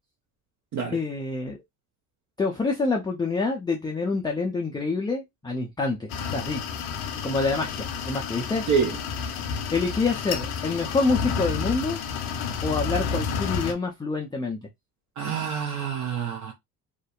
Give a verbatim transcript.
Dale. Eh, te ofrecen la oportunidad de tener un talento increíble al instante. O sea, así, como de magia, de magia, ¿viste? Sí. ¿Elegirías ser el mejor músico del mundo o hablar cualquier idioma fluentemente? Ah,